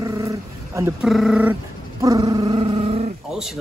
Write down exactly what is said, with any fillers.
and the prrr, prrr. Als je